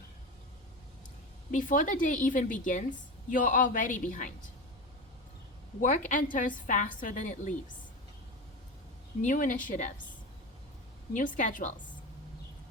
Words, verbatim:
Before the day even begins, you're already behind. Work enters faster than it leaves. New initiatives, new schedules,